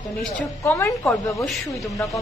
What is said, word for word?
তো নিশ্চয় কমেন্ট করবে, অবশ্যই তোমরা